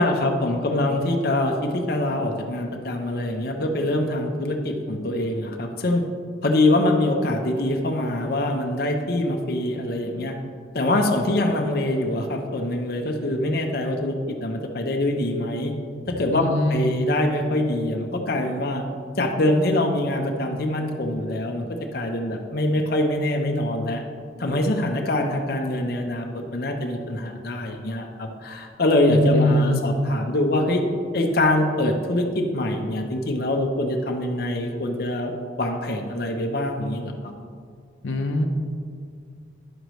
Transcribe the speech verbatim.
อะครับผมกำลังที่จะคิดที่จะลาออกจากงานประจำอะไรอย่างเงี้ยเพื่อไปเริ่มทำธุรกิจของตัวเองอะครับซึ่งพอดีว่ามันมีโอกาสดีๆเข้ามาว่ามันได้ที่มาฟรีอะไรอย่างเงี้ยแต่ว่าส่วนที่ยังลังเลอยู่อะครับส่วนหนึ่งเลยก็คือไม่แน่ใจว่าธุรกิจอะมันจะไปได้ด้วยดีไหมถ้าเกิดอืว่ามันไปมได้ไม่ค่อยดีอะมันก็กลายเป็นว่าจากเดิมที่เรามีงานประจำที่มั่นคงอยู่แล้วมันก็จะกลายเป็นแบบไม่ไม่ค่อยไม่แน่ไม่นอนแล้วทำให้สถานการณ์ทางการเงินในอนาคตมันน่าจะมีปัญหาได้อย่างเงี้ยครับ ก็เลยอยากจะมาอืมสอบถามดูว่าเฮ้ยไอ้การเปิดธุรกิจใหม่เนี่ยจริงๆแล้วเราควรจะทำยังไงควรจะวางแผนอะไรไว้บ้างอย่างงี้เหรอครับอืม